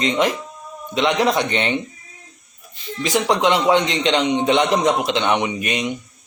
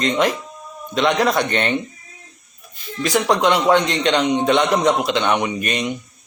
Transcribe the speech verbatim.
Ging, ay, dalaga na ka, geng. Bisan pag ko lang kuhaan, geng, ka ng dalaga, magapo ka tanawon, geng.